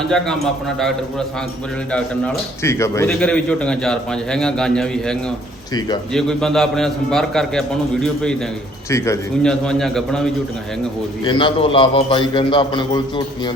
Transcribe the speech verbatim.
ਸਾਂਝਾ ਕੰਮ ਆਪਣਾ ਡਾਕਟਰ ਪੂਰਾ ਸੰਗਤਪੁਰੇ ਵਾਲੇ ਡਾਕਟਰ ਨਾਲ। ਠੀਕ ਆ ਬਾਈ। ਉਹਦੇ ਘਰੇ ਵੀ ਝੋਟੀਆਂ ਚਾਰ ਪੰਜ ਹੈਗੀਆਂ, ਗਾਈਆਂ ਵੀ ਹੈਗੀਆਂ। ਠੀਕ ਆ। ਜੇ ਕੋਈ ਬੰਦਾ ਆਪਣੇ ਨਾਲ ਸੰਪਰਕ ਕਰਕੇ ਆਪਾਂ ਨੂੰ ਵੀਡੀਓ ਭੇਜ ਦਾਂਗੇ। ਠੀਕ ਆ ਜੀ। ਸੂਈਆਂ ਸਵਾਈਆਂ ਗੱਭਣਾ ਵੀ ਝੋਟੀਆਂ ਹੈਗੀਆਂ ਹੋਰ ਵੀ। ਇਹਨਾਂ ਤੋਂ ਇਲਾਵਾ ਬਾਈ ਕਹਿੰਦਾ ਆਪਣੇ ਕੋਲ ਝੋਟੀਆਂ